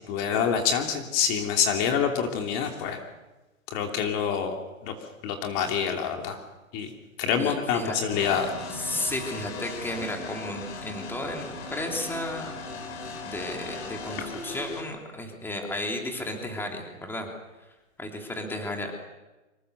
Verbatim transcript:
Le hubiera dado la chance. Si me saliera la oportunidad, pues creo que lo, lo, lo tomaría, la verdad. Y creemos Fíjate, en la fíjate, posibilidad. sí, fíjate que, mira, como en toda empresa de, de construcción, eh, eh, hay diferentes áreas, ¿verdad? Hay diferentes áreas.